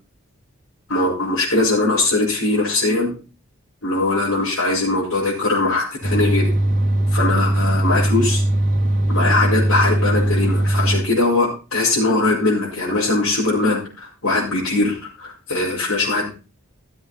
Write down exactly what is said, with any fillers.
م- المشكلة زمان أثرت فيه نفسيا، إن هو لا، أنا مش عايز الموضوع ده يتكرر مع حد تاني غيري. فأنا آه، معايا فلوس، معايا حاجات بحارب أنا الجريمة، فعشان كده هو تحس إن هو قريب منك. يعني مثلا مش سوبرمان واحد بيطير، آه، فلاش واحد